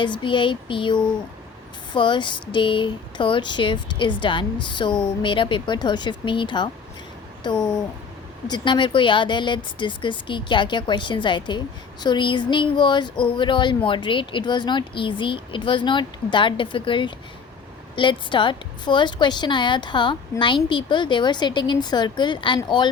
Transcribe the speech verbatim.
S B I P O first day third shift is done. सो मेरा paper third shift में ही था. तो जितना मेरे को याद है लेट्स डिस्कस कि क्या क्या क्वेश्चंस आए थे. सो reasoning was overall moderate. It was not easy, it was not that difficult. Let's start. First question आया था, nine people they were sitting in circle and all